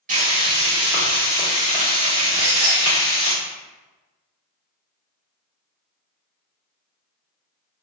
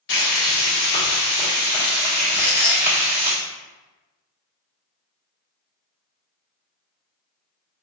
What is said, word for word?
(no speech)